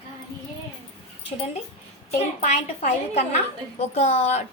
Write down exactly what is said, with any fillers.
చూడండి ten point five కన్నా ఒక